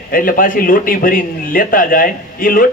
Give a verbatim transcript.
એટલે પાછી લોટી ભરી લેતા જાય. એ લોટી